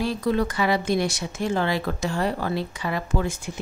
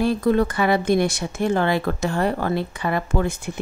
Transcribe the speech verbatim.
অনেকগুলো খারাপ দিনের সাথে লড়াই করতে হয়, অনেক খারাপ পরিস্থিতি